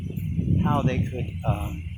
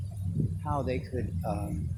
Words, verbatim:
how they could um,